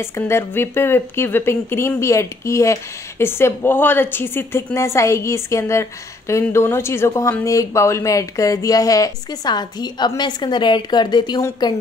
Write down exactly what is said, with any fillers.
इसके अंदर whip whip की विपिंग क्रीम भी ऐड की है, इससे बहुत अच्छी सी थिकनेस आएगी इसके अंदर। तो इन दोनों चीज़ों को हमने एक बाउल में ऐड कर दिया है। इसके साथ ही अब मैं इसके अंदर ऐड कर देती हूँ